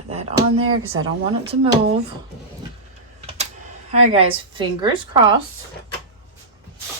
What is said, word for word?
Put that on there because I don't want it to move. All right, guys, fingers crossed.